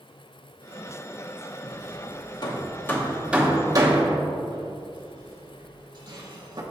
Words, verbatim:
(no speech)